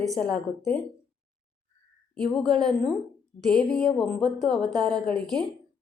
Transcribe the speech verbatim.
ಧರಿಸಲಾಗುತ್ತೆ. ಇವುಗಳನ್ನು ದೇವಿಯ ಒಂಬತ್ತು ಅವತಾರಗಳಿಗೆ